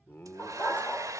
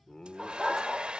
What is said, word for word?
Mm.